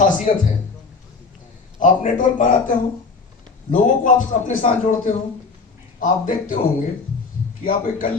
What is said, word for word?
खासियत है। आप नेटवर्क बनाते हो, लोगों को आप अपने साथ जोड़ते हो। आप देखते होंगे कि आप एक